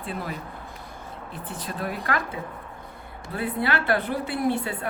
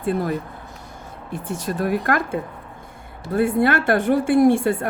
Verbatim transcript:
стіною. І ці чудові карти. Близнята, жовтень місяць.